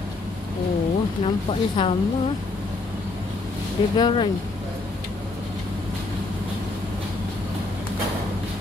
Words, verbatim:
Oh, nampaknya sama. Dia berani.